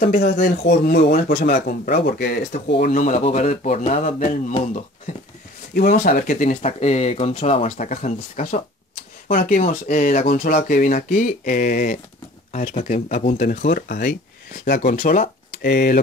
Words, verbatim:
Esta empieza a tener juegos muy buenos, por eso me la he comprado, porque este juego no me la puedo perder por nada del mundo. Y vamos a ver qué tiene esta eh, consola, bueno, esta caja en este caso. Bueno, aquí vemos eh, la consola que viene aquí, eh, a ver, para que apunte mejor, ahí, la consola, eh, lo